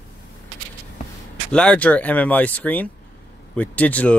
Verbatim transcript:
Larger M M I screen with digital